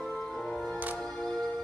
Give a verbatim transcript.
(no speech)